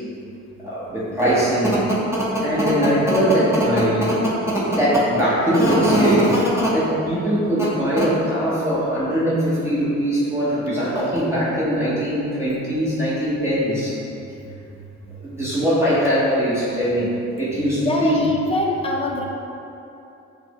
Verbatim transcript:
uh, with pricing, and then I thought that my that back to the stage that people could buy a car for one hundred fifty rupees, two hundred rupees. I'm talking back in nineteen twenties, nineteen tens. This is what my grandmother used to tell me. It used to Daddy, be. when our